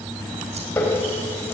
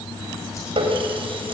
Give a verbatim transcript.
(no speech)